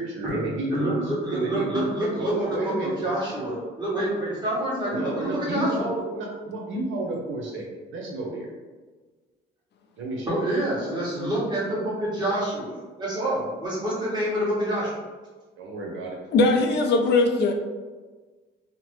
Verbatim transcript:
Maybe even look, look, look, look, look, look, look, look, look at Joshua. Look, wait, wait, stop for a second. Look, look, look at Joshua. No, you hold up for a second. Let's go there. Let me show you. Yes, let's look at the book of Joshua. That's all. What's what's the name of the book of Joshua? Don't worry about it. That he is a Christian.